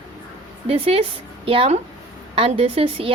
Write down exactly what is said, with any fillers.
This is M and this is